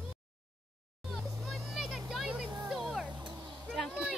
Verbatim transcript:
It's my mega diamond sword!